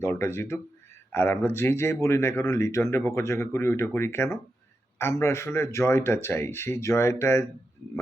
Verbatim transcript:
দলটা জিতুক। আর আমরা যেই যেই বলি না কেন লিটনরে বকাঝকা করি, ওইটা করি কেন? আমরা আসলে জয়টা চাই। সেই জয়টা